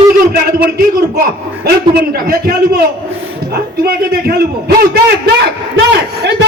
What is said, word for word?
দুজন টাকা দেবো কি করব এক দুজন টাকা দেখে আলবো তোমাকে দেখে আলবো দেখ দেখ দেখ